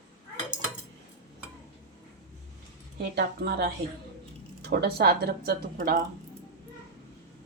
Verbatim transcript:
हे टाकणार आहे. थोडासा अद्रकचा तुकडा,